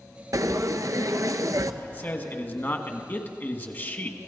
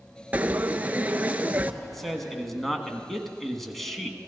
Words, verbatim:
It says it is not an it, it is a she.